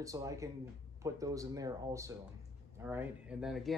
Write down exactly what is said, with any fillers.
so I can put those in there also. All right, and then again,